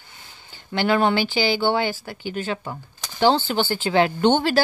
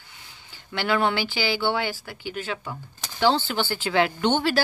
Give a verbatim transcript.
Mas normalmente é igual a essa daqui do Japão. Então, se você tiver dúvida,